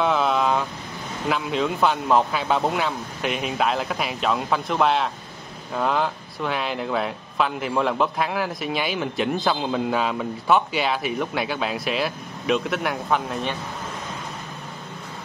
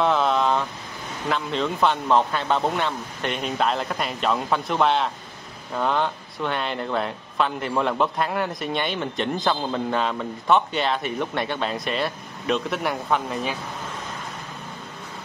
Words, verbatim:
uh, năm hiệu ứng phanh một, hai, ba, bốn, năm. Thì hiện tại là khách hàng chọn phanh số ba. Đó, số hai nè các bạn. Phanh thì mỗi lần bóp thắng nó sẽ nháy, mình chỉnh xong rồi mình mình thoát ra thì lúc này các bạn sẽ được cái tính năng phanh này nha.